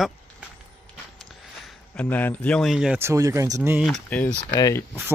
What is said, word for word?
And then the only uh, tool you're going to need is a